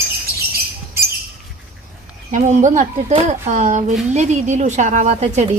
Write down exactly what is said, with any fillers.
ഞാൻ മുമ്പ് നട്ടിട്ട് വലിയ രീതിയിൽ ഉഷാറാവാത്ത ചെടി